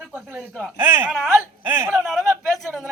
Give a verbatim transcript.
இருக்கிறோம். ஆனால் இவ்வளவு நேரமே பேசிட்டு